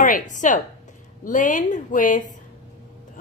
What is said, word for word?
All right, so Lynn with